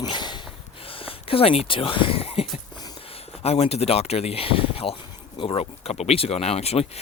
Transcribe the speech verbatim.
because I need to. I went to the doctor the, well, over a couple of weeks ago now, actually,